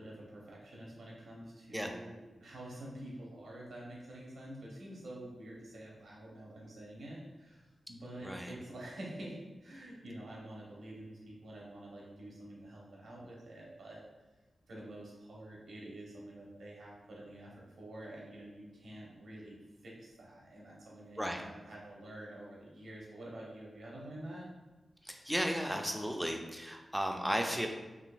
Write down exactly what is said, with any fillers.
bit of a perfectionist when it comes Yeah. to how some people are, if that makes any sense, but it seems so weird to say out loud now that I'm saying it. But Right. it's like, you know, I wanna believe in these people and I wanna, like, do something to help out with it, but for the most part, it is something that they have put in the effort for, and, you know, you can't really fix that, and that's something that you Right. kind of had to learn over the years. But what about you? Have you had to learn that? Yeah, yeah, absolutely. Um, I feel